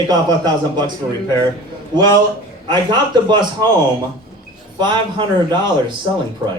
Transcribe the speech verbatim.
Take off a thousand bucks for repair. Well, I got the bus home, five hundred dollars selling price.